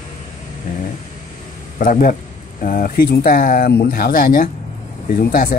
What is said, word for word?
Đấy. Và đặc biệt à, khi chúng ta muốn tháo ra nhé thì chúng ta sẽ